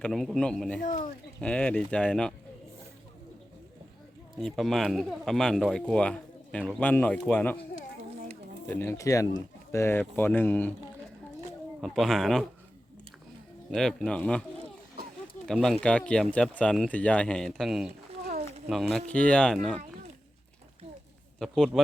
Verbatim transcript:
ขนมกับนมมื้อนี้เออดีใจเนาะนี่ประมาณประมาณร้อยกว่าแม่นประมาณร้อยกว่าเนาะเป็นนักเรียนแต่ป.หนึ่ง ถึงป.ห้า เนาะเด้อพี่น้องเนาะกำลังกาเกียมจัดสรรสิยายให้ทั้งน้องนักเรียนเนาะจะพูดว่า